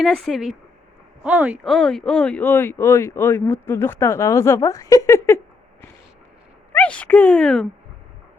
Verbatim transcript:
Yine seveyim. Oy oy oy oy oy oy mutluluktan ağza bak. Aşkım.